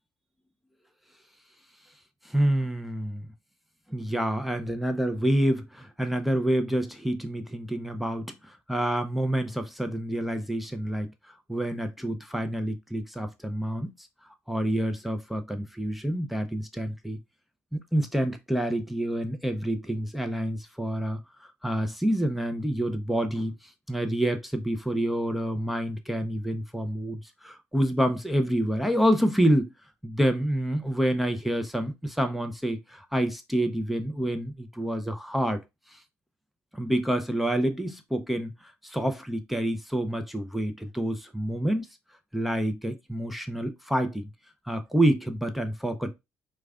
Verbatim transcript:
Hmm. Yeah, and another wave, another wave just hit me thinking about uh, moments of sudden realization, like when a truth finally clicks after months or years of uh, confusion. That instantly, instant clarity when everything aligns for a, a season, and your body uh, reacts before your uh, mind can even form moods, goosebumps everywhere. I also feel them mm, when I hear some someone say I stayed even when it was hard, because loyalty spoken softly carries so much weight. Those moments, like emotional fighting, uh, quick but unforgettable,